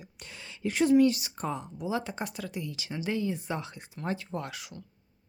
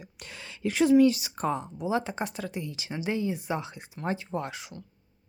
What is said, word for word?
Якщо Зміївська була така стратегічна, де її захист, мать вашу?